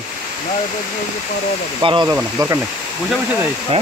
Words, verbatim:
পার হওয়া যাবে না, দরকার নেই, বসে বসে যাই। হ্যাঁ